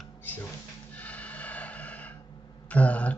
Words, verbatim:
Все. Так.